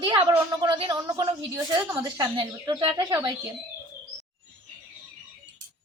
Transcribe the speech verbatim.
দিয়ে আবার অন্য কোনো দিন অন্য কোনো ভিডিও সাথে তোমাদের সামনে আসবো। তো টাটা সবাইকে।